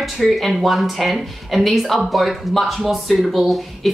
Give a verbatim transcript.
two and one ten, and these are both much more suitable if